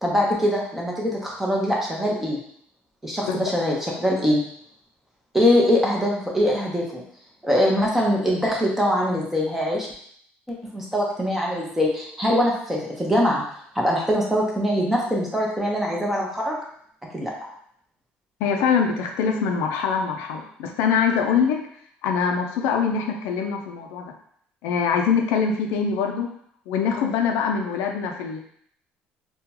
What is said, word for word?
طب بعد كده لما تيجي تتخرجي لا شغال ايه؟ الشخص ده شغال شغال ايه؟ ايه ايه اهدافه ايه اهدافه؟ إيه مثلا الدخل بتاعه عامل ازاي؟ هيعيش في مستوى اجتماعي عامل ازاي؟ هل وانا في في الجامعه هبقى محتاجه مستوى اجتماعي نفس المستوى الاجتماعي اللي انا عايزاه بعد ما اتخرج؟ اكيد لا. هي فعلا بتختلف من مرحله لمرحله، بس انا عايزه اقول لك انا مبسوطه قوي ان احنا اتكلمنا في الموضوع ده. آه عايزين نتكلم فيه تاني برضو وناخد بالنا بقى من ولادنا في ال...